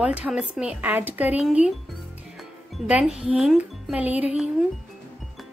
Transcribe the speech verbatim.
Salt हम इसमें add करेंगे। देन हींग मैं ले रही हूँ,